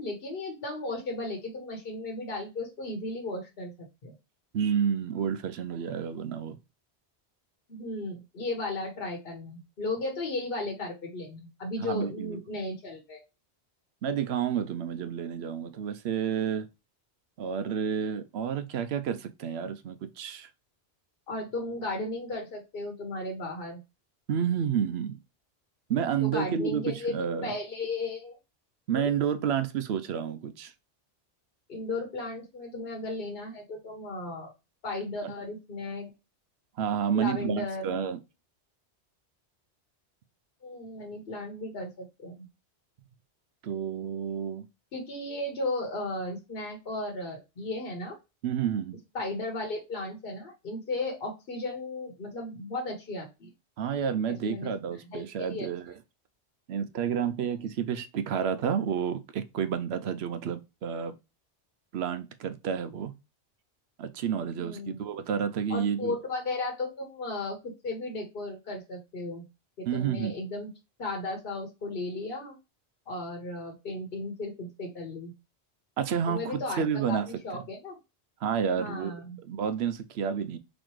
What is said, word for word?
लेकिन ये एकदम वॉशेबल है कि तुम मशीन में भी डाल के उसको इजीली वॉश कर सकते हो। हम्म ओल्ड फैशन हो जाएगा वरना वो। हम्म ये वाला ट्राई करना, लोगे तो यही वाले कारपेट लेना, अभी हाँ जो बिल्कुल बिल्कुल। नए चल रहे हैं। मैं दिखाऊंगा तुम्हें, मैं जब लेने जाऊंगा तो वैसे। और और क्या क्या कर सकते हैं यार उसमें कुछ। और तुम गार्डनिंग कर सकते हो तुम्हारे बाहर। हम्म हम्म हम्म हम्म। मैं तो अंदर के लिए भी गार्डनिंग के कुछ लिए तुम अ, पहले। मैं हम्म इंडोर प्लांट्स भी सोच रहा हूँ कुछ। इंडोर प्लांट्स में तुम्हें अगर लेना है तो तुम स्पाइडर, स्नेक, हाँ हाँ, मनी प्लांट्स लावेंडर, का। मनी प्लांट भी कर सकते हैं। तो क्योंकि ये जो स्नैक और अ, ये है ना, हम्म हम्म हम्म। स्पाइडर वाले प्लांट्स है ना, इनसे ऑक्सीजन मतलब बहुत अच्छी आती हाँ यार, मैं है, इसमें देख रहा था उस पे हेल्थ के शायद, लिए अच्छे हैं। इंस्टाग्राम पे या किसी पे दिखा रहा था वो। एक कोई बंदा था जो मतलब प्लांट करता है वो, अच्छी नॉलेज है उसकी, तो हम्म वो बता रहा था कि और ये जो। पोट वगैरह तो तुम अ, खुद से भी डेकोर कर सकते हो, कि हम्म हम्म तुमने हम्म। एकदम सादा सा उसको ले लिया और पेंटिंग फिर खुद से कर ली। अच्छा हाँ, तुम्हें भी खुद तो से आर्ट भी का बना काफी सकते शौक हैं। है ना। हाँ यार, वो हाँ बहुत दिन से किया भी नहीं।